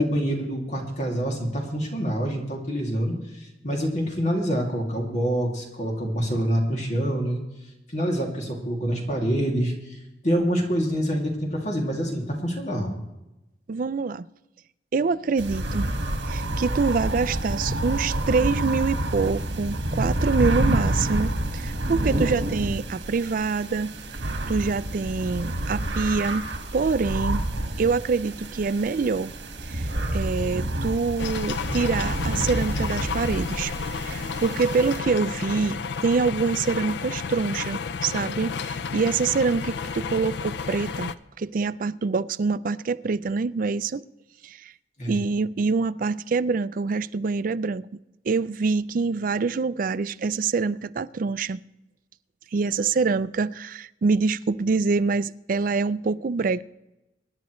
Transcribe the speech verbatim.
O banheiro do quarto de casal, assim, tá funcional, a gente tá utilizando, mas eu tenho que finalizar, colocar o box, colocar o porcelanato no chão, né? Finalizar, porque só colocou nas paredes. Tem algumas coisinhas ainda que tem para fazer, mas assim, tá funcional. Vamos lá. Eu acredito que tu vai gastar uns três mil e pouco, quatro mil no máximo, porque tu já tem a privada, tu já tem a pia, porém, eu acredito que é melhor é, tu tirar a cerâmica das paredes, porque pelo que eu vi, tem algumas cerâmicas tronchas, sabe? E essa cerâmica que tu colocou preta, porque tem a parte do box, uma parte que é preta, né? Não é isso? É. E, e uma parte que é branca, o resto do banheiro é branco. Eu vi que em vários lugares essa cerâmica tá troncha. E essa cerâmica, me desculpe dizer, mas ela é um pouco brega.